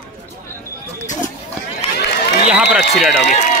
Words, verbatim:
यहाँ पर अच्छी रेड होगी।